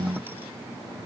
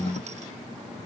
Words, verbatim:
(no speech)